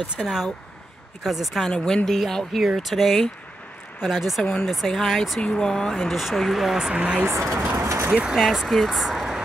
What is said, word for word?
ten out because it's kind of windy out here today. But I just wanted to say hi to you all and just show you all some nice gift baskets